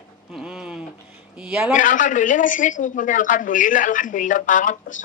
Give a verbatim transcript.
Mm-mm. Iyalah. Ya, alhamdulillah sih, alhamdulillah, alhamdulillah banget.